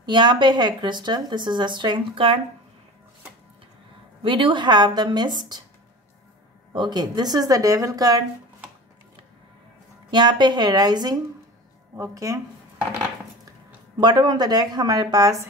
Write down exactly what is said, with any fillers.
यहाँ पे है crystal, this is a strength card. We do have the mist. Okay, this is the devil card. यहाँ पे है rising. Okay. Bottom of the deck हमारे पास